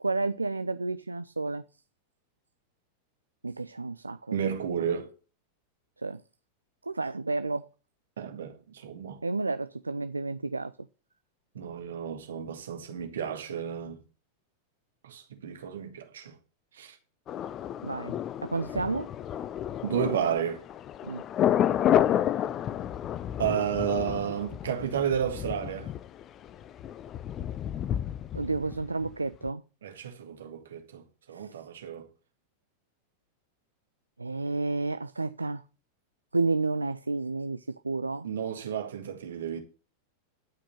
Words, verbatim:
Qual è il pianeta più vicino al Sole? Mi piacciono un sacco. Mercurio. Sì. Come fai a saperlo? Eh beh, insomma. E io me l'ero totalmente dimenticato. No, io sono abbastanza... mi piace... questo tipo di cose mi piacciono. Quando siamo? Dove pari? Uh, capitale dell'Australia. Oddio, questo è un trabocchetto? Eh certo che è un trabocchetto. Se no non te la facevo. Eh, aspetta. Quindi non è Sydney di sicuro? Non si va a tentativi, devi